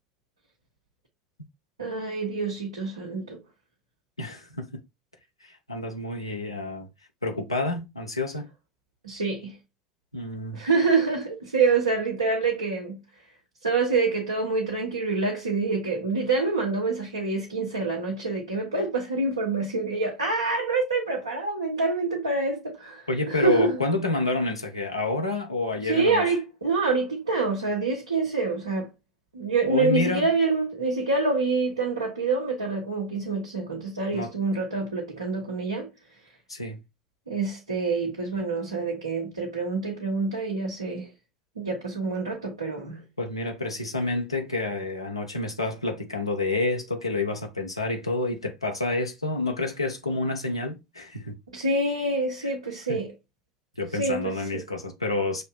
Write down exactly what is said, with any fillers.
Ay, Diosito santo. ¿Andas muy ah, preocupada, ansiosa? Sí. Mm, Sí, o sea, literal de que estaba así de que todo muy tranqui, relax, y dije que literal me mandó un mensaje diez quince de la noche de que me puedes pasar información. Y yo, ah, no estoy preparada mentalmente para esto. Oye, pero ¿cuándo te mandaron mensaje? ¿Ahora o ayer en Sí, la noche? ahorita, no, ahorita, o sea, diez quince, o sea, yo ni, Hoy ni siquiera mira, vi el- ni siquiera lo vi tan rápido, me tardé como quince minutos en contestar y no, estuve un rato platicando con ella. sí. Este, y pues bueno, o sea, de que entre pregunta y pregunta y ya se, ya pasó un buen rato, pero Pues mira, precisamente que eh, anoche me estabas platicando de esto, que lo ibas a pensar y todo, y te pasa esto, ¿no crees que es como una señal? sí, sí, pues sí, Yo sí, pues pensándolo en mis sí. cosas, pero